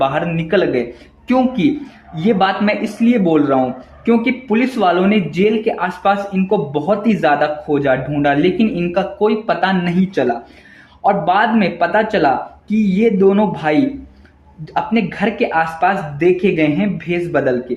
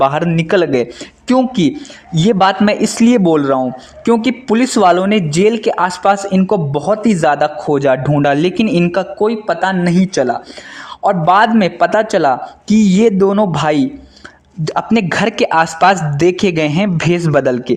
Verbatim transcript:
बाहर निकल गए। क्योंकि ये बात मैं इसलिए बोल रहा हूँ क्योंकि पुलिस वालों ने जेल के आसपास इनको बहुत ही ज़्यादा खोजा ढूंढा, लेकिन इनका कोई पता नहीं चला। और बाद में पता चला कि ये दोनों भाई अपने घर के आसपास देखे गए हैं भेष बदल के।